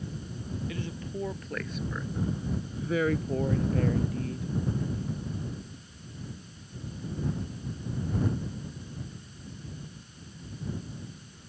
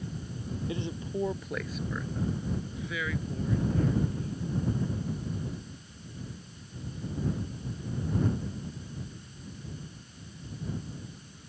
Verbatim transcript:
It is a poor place, Bertha. Very poor and bare indeed.